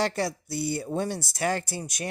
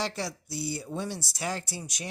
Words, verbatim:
Back at the Women's Tag Team Championship.